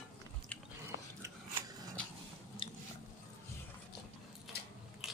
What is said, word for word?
(no speech)